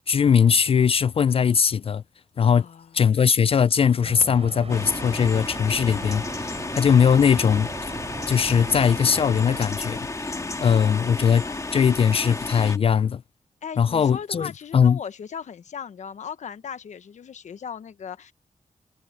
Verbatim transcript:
居民区是混在一起的，然后啊，整个学校的建筑是散布在布里斯托这个城市里边，它就没有那种就是在一个校园的感觉。嗯，我觉得这一点是不太一样的。哎，然你后就是说的话其实跟嗯我学校很像，你知道吗？奥克兰大学也是，就是学校那个